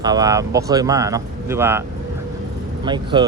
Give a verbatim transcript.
ถ้าว่าบ่เคยมาเนาะหรือว่าไม่เคย